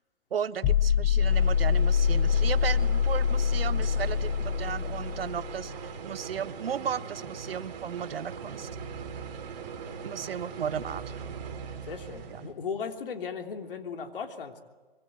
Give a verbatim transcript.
Und da gibt es verschiedene moderne Museen. Das Leopold-Museum ist relativ modern und dann noch das Museum MUMOG, das Museum von moderner Kunst. Museum of Modern Art. Sehr schön, ja. Wo reist du denn gerne hin, wenn du nach Deutschland